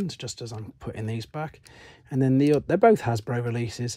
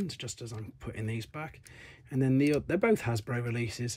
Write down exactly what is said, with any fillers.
just as I'm putting these back. And then the they're both Hasbro releases.